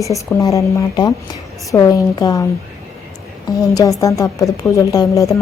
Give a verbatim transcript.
తీసేసుకున్నారనమాట. So ఇంకా ఏం చేస్తాం తప్పదు, పూజల టైంలో అయితే